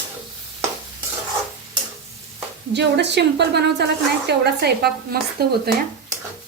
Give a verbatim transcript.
जेवढं सिंपल बनवचाल की नाही तेवढा स्वयंपाक मस्त होतो या.